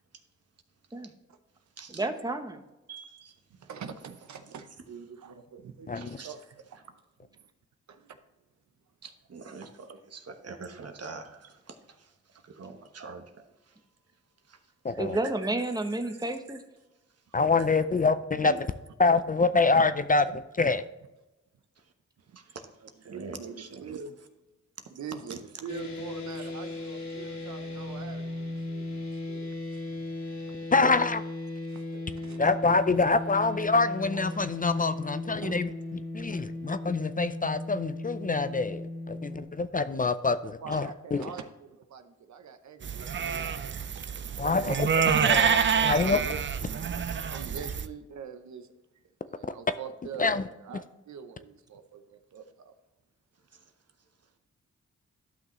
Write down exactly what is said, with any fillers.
Yeah. That's fine. And it's forever gonna die. Because I want my charger. Is that a man of many faces? I wonder if he opened up the house and what they argued about in the chat. That's why I be that's why I don't be arguing with motherfuckers no more. Cause I'm telling you, they yeah, motherfuckers in the face start telling the truth nowadays. I be them type of motherfuckers. Oh, what? Yeah.